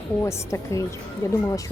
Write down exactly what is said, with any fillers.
Ось такий. Я думала, що